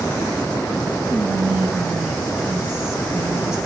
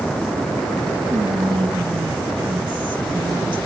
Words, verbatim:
Mm, I see.